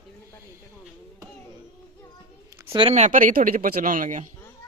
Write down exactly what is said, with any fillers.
ਸਵੇਰੇ ਮੈਂ ਭਰੀ ਥੋੜੀ ਜਿਹੀ ਪੁੱਛ ਲਾਉਣ ਲੱਗਿਆ।